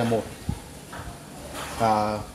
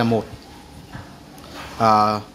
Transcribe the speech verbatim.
một à,